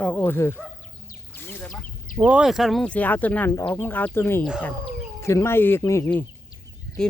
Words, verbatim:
ออกโอ้เถอะนี่เลยมั้ยโอ้ยคันมึงสิเอาตัวนั้นออกมึงเอาตัวนี้กันขึ้นมาอีกนี่นี่กิน